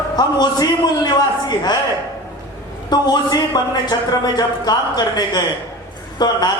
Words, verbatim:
हम उसी मूल निवासी है। तो उसी बनने क्षेत्र में जब काम करने गए तो